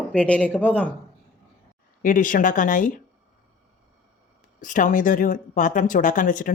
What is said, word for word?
വീഡിയോയിലേക്ക് പോകാം. ഈ ഡിഷ് ഉണ്ടാക്കാനായി സ്റ്റൗ മീതൊരു പാത്രം ചൂടാക്കാൻ വെച്ചിട്ടുണ്ട്.